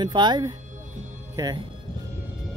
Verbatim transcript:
And five? Okay.